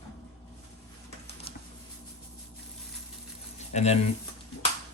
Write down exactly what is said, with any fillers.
And then